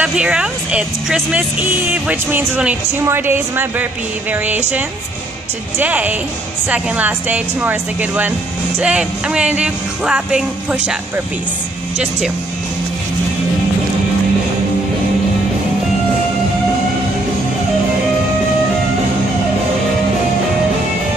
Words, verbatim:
What's up, heroes? It's Christmas Eve, which means there's only two more days of my burpee variations. Today, second last day, tomorrow's the good one. Today, I'm going to do clapping push-up burpees. Just two.